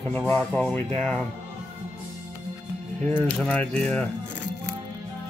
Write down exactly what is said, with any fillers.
From the rock all the way down. Here's an idea.